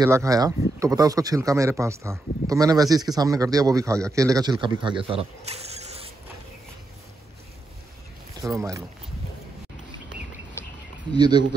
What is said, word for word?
केला खाया तो पता उसका छिलका मेरे पास था तो मैंने वैसे इसके सामने कर दिया, वो भी खा गया, केले का छिलका भी खा गया सारा। चलो मार लो। ये देखो